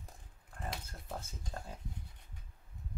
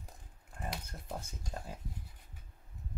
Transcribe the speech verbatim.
How to fussy cut it.